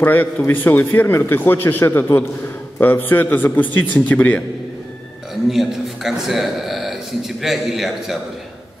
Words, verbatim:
проекту «Веселый фермер» ты хочешь этот вот, э, все это запустить в сентябре? Нет, в конце э, сентября или октября.